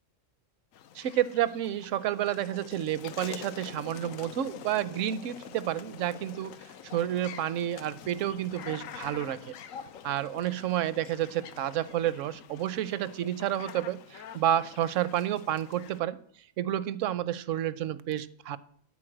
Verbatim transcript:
সেক্ষেত্রে আপনি সকালবেলা দেখা যাচ্ছে লেবু পানির সাথে সামান্য মধু বা গ্রিন টি খেতে পারেন, যা কিন্তু শরীরের পানি আর পেটেও কিন্তু বেশ ভালো রাখে। আর অনেক সময় দেখা যাচ্ছে তাজা ফলের রস, অবশ্যই সেটা চিনি ছাড়া হতে হবে, বা শসার পানিও পান করতে পারেন। এগুলো কিন্তু আমাদের শরীরের জন্য বেশ ভালো।